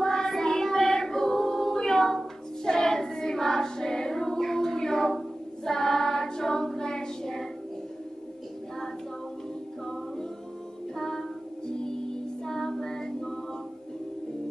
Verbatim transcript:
Łaski werbują, strzelcy maszerują, zaciągnę się. Dadzą mi konika, ci samego.